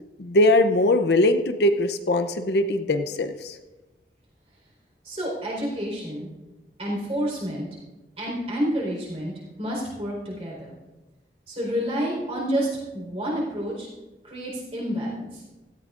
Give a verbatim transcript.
They are more willing to take responsibility themselves. So, education, enforcement, and encouragement must work together. So, relying on just one approach creates imbalance.